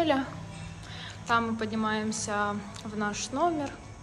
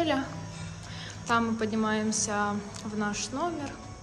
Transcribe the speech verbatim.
Там мы поднимаемся в наш номер.